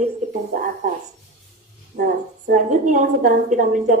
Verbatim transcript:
kita ke atas. Nah, selanjutnya setelah kita mencapai